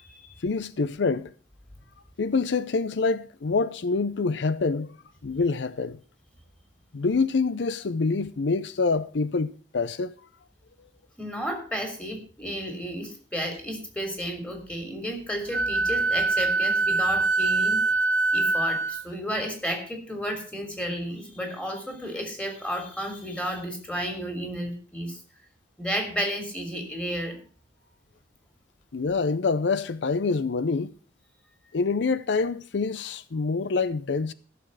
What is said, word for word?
feels different. People say things like, what's meant to happen will happen. Do you think this belief makes the people passive? Not passive, eh, it's, pa- it's patient. Okay, Indian culture teaches acceptance without killing effort. So you are expected to work sincerely, but also to accept outcomes without destroying your inner peace. That balance is rare. Yeah, in the West, time is money. In India, time feels more like density.